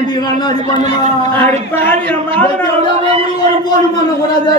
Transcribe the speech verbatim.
அடிப்பாடி அம்மா ஒரு போன் பண்ண கூடாது.